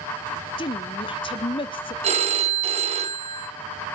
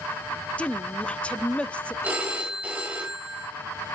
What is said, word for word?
Delighted mercy.